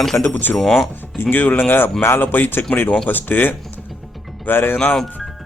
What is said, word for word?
கண்டுபிடிச்சிருவோம். இங்கே இல்லைங்க, மேலே போய் செக் பண்ணிவிடுவோம் ஃபஸ்ட்டு. வேறு எதனா